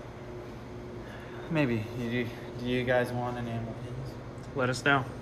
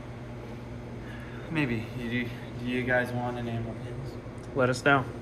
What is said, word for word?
Maybe. Do you, do you guys want enamel pins? Let us know.